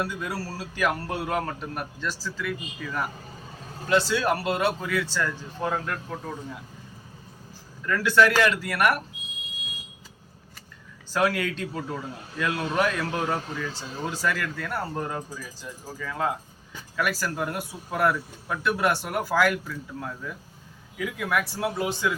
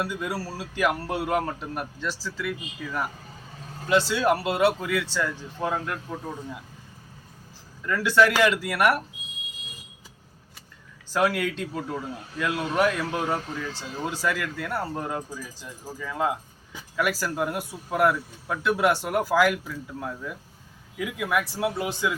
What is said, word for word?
வந்து வெறும் முந்நூற்றி ஐம்பது ரூபா மட்டும்தான், ஜஸ்ட் த்ரீ ஃபிஃப்டி தான், ப்ளஸ்ஸு ஐம்பது ரூபா கொரியர் சார்ஜ் ஃபோர் ஹண்ட்ரட் போட்டு விடுங்க. ரெண்டு சாரியாக எடுத்தீங்கன்னா செவன் எயிட்டி போட்டு விடுங்க, எழுநூறுவா எண்பது ரூபா கொரியர் சார்ஜ். ஒரு சாரி எடுத்தீங்கன்னா ஐம்பது ரூபா கொரியர் சார்ஜ். ஓகேங்களா? கலெக்ஷன் பாருங்கள், சூப்பராக இருக்குது. பட்டு பிராஸோவில் ஃபாயில் பிரிண்ட்டுமா இது இருக்குது. மேக்ஸிமம் ப்ளவுஸ் இருக்குது.